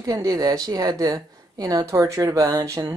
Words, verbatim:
couldn't do that. She had to, you know, torture it a bunch and